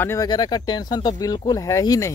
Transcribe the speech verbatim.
पानी वगैरह का टेंशन तो बिल्कुल है ही नहीं।